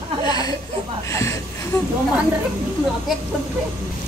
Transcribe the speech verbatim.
dua ratus